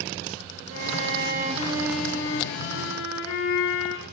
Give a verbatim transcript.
(no speech)